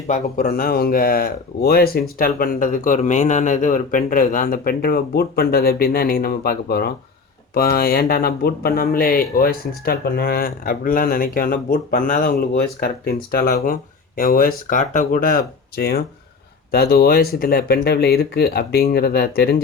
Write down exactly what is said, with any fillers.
பார்க்க போகிறோன்னா உங்கள் ஓஎஸ் இன்ஸ்டால் பண்ணுறதுக்கு ஒரு மெயினானது ஒரு பென்ட்ரைவ் தான். அந்த பென்ட்ரைவை பூட் பண்ணுறது எப்படின்னு தான் இன்றைக்கி நம்ம பார்க்க போகிறோம். இப்போ ஏன்டா நான் பூட் பண்ணாமலே ஓஎஸ் இன்ஸ்டால் பண்ணுவேன் அப்படிலாம் நினைக்க வேண்டாம். பூட் பண்ணால் தான் உங்களுக்கு ஓஎஸ் கரெக்ட் இன்ஸ்டால் ஆகும். என் ஓஎஸ் காட்ட கூட செய்யும். அதாவது ஓஎஸ் இதில் பென்ட்ரைவில் இருக்குது அப்படிங்கிறத தெரிஞ்சு